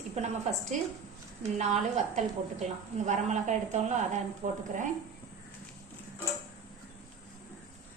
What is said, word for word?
இப்போ நம்ம ஃபஸ்ட்டு நாலு வத்தல் போட்டுக்கலாம். இங்கே வரமிளகாய் எடுத்தோம்ல அதை போட்டுக்கிறேன்.